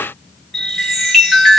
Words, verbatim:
(no speech)